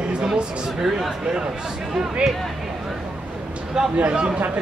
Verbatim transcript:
He's the most experienced player on school. Yeah, he's in